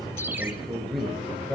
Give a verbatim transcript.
and so really